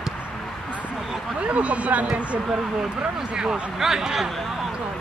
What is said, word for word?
Volevo comprarle anche per voi, però non sapevo se